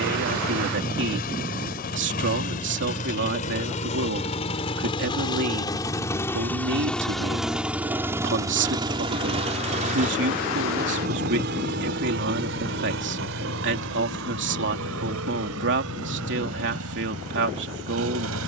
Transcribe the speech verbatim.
you know, that he, strong and self-reliant man of the world, could ever lean or need to lean upon a slip of her, whose youthfulness was written in every line of her face, and of her slight full mind, rubbed with still half-filled pouch of gold